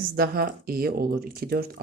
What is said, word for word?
daha iyi olur. iki, dört,